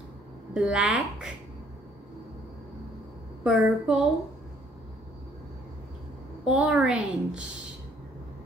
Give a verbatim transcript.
black, purple, orange.